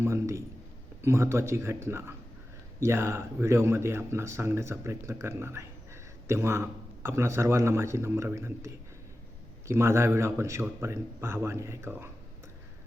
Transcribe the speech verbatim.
संबंधी महत्त्वाची घटना या व्हिडिओमध्ये आपणास सांगण्याचा प्रयत्न करणार आहे। तेव्हा आपणा सर्वांना माझी नम्र विनंती की माझा व्हिडिओ आपण शेवटपर्यंत पाहावा आणि ऐकावा।